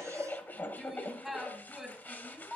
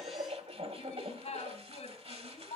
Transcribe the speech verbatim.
Do you have good aim?